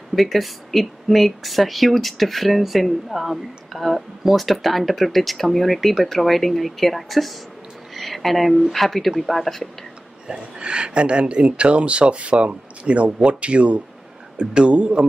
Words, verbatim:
because it makes a huge difference in um, uh, most of the underprivileged community by providing eye care access, and I'm happy to be part of it. And and in terms of um, you know what you do. Um,